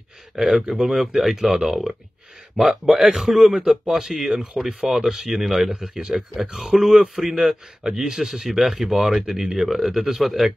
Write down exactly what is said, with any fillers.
Ek, ek wil my ook nie uitlaat daaroor nie. Maar, maar ek glo met 'n passie in God die Vader, Seun en Heilige Gees. Ek, ek glo, vriende, dat Jesus is die weg, die waarheid en die lewe. Dit is wat ek